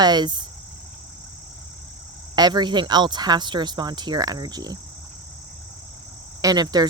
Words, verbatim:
because everything else has to respond to your energy. And if there's